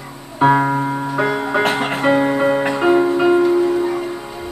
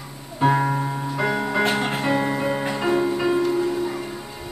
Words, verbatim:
(no speech)